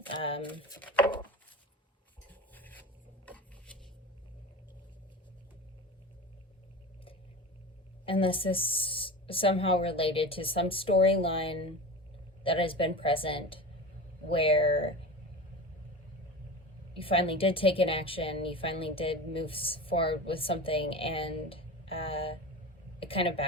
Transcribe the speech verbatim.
um, and this is somehow related to some storyline that has been present where you finally did take an action, you finally did move forward with something, and uh, it kind of back